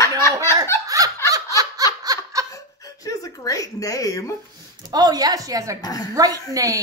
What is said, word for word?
know her? She has a great name. Oh, yeah, she has a great name.